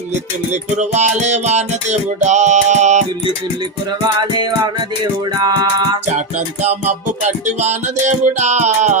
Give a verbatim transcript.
తుల్లి తుల్లి కురవాలే వాన దేవుడా తుల్లి తుల్లి కురవాలే వాన దేవుడా చాటంతా మబ్బు పట్టి వాన దేవుడా